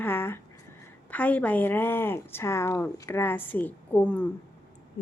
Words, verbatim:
นะคะไพ่ใบแรกชาวราศีกุม